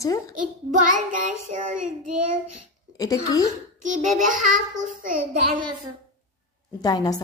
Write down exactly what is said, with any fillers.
এটা কি? কি বেবি হাফ ডাইনোসর। ডাইনোসর